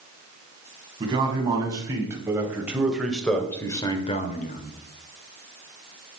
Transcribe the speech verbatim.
We got him on his feet, but after two or three steps he sank down again.